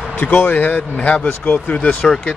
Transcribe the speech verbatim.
to go ahead and have us go through this circuit.